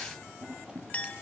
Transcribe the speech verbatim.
(no speech)